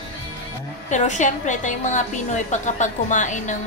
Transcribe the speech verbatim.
Pero syempre, tayong mga Pinoy, pagkapag kumain ng